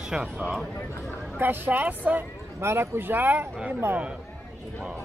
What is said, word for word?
Cachaça. Cachaça, maracujá, maracujá limão. limão.